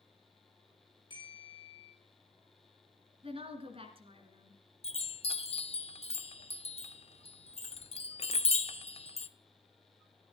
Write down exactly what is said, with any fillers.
Then I'll go back to my room.